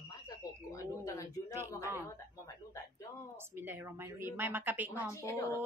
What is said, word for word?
Masa pokok aduh tangan Juna makan lewat tak mamak lu tak ada. Bismillahirrahmanirrahim. Mai makan pek ngom po.